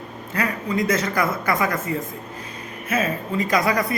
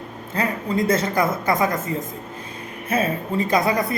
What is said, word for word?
হ্যাঁ, উনি দেশের কাছাকাছি আছে, হ্যাঁ উনি কাছাকাছি